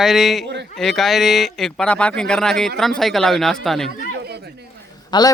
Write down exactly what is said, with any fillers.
કાયરી એક કાયરી એક પરા પાર્કિંગ કરી નાખી ત્રણ સાયકલ આવી નાસ્તાની.